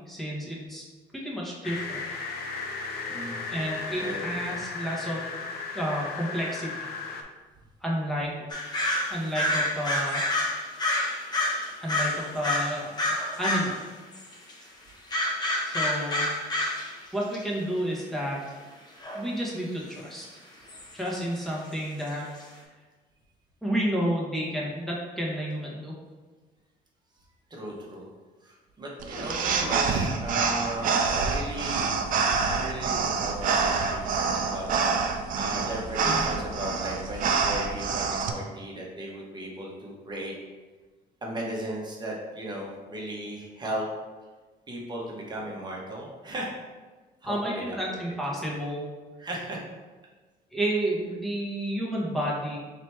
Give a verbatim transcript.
since it's pretty much different and it has lots of uh, complexity, unlike unlike of uh, unlike of uh, anime. So what we can do is that we just need to trust, trust in something that we know they can that can a human do. True, true. But you know, uh, I really, I really think about it sometimes about uh, their predictions about by twenty thirty, twenty forty, that they would be able to create a medicines that, you know, really help people to become immortal. Um, I Hopefully think not. that's impossible. Eh, the human body